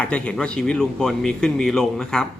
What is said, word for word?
อาจจะเห็นว่าชีวิตลุงพลมีขึ้นมีลงนะครับ